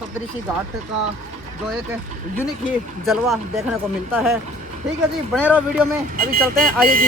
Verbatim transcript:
सप्तऋषि घाट का जो एक यूनिक ही जलवा देखने को मिलता है। ठीक है जी, बने रहो वीडियो में, अभी चलते हैं, आइए जी।